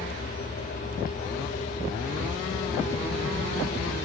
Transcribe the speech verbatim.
(no speech)